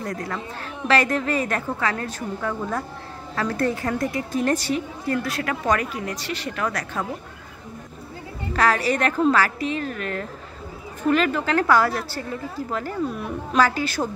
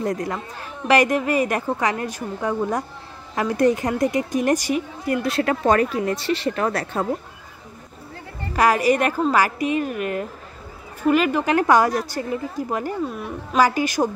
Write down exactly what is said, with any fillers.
খুলে দিলাম। By the way দেখো কানের ঝুমকাগুলা আমি তো এখান থেকে কিনেছি, কিন্তু সেটা পরে কিনেছি, সেটাও দেখাবো। আর এই দেখো মাটির ফুলের দোকানে পাওয়া যাচ্ছে, এগুলোকে কি বলে, মাটির সবজি